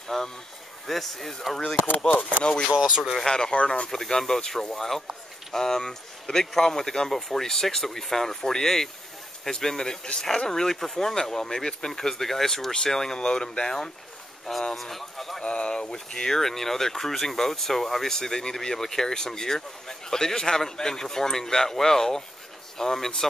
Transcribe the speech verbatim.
Um, this is a really cool boat. You know, we've all sort of had a hard-on for the gunboats for a while. Um, the big problem with the gunboat forty-six that we found, or forty-eight, has been that it just hasn't really performed that well. Maybe it's been because the guys who were sailing them load them down um, uh, with gear, and you know, they're cruising boats, so obviously they need to be able to carry some gear, but they just haven't been performing that well um, in some